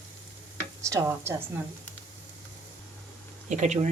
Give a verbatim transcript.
Stove off చేస్తున్నాను. ఇక్కడ చూడండి